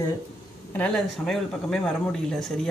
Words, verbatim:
அதனால் அது சமையல் பக்கமே வர முடியல சரியா.